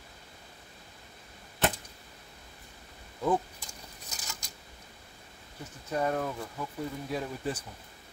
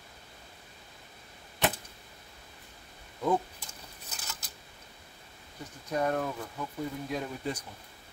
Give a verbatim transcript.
Oh, just a tad over. Hopefully we can get it with this one.